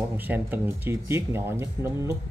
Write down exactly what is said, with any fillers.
Con xem từng chi tiết nhỏ nhất nấm nút